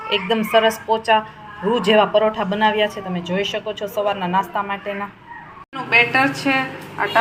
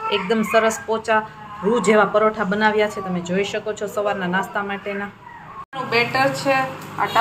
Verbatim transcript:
એકદમ સરસ પોચા રૂ જેવા પરોઠા બનાવ્યા છે, તમે જોઈ શકો છો સવારના નાસ્તા માટેના બેટર છે।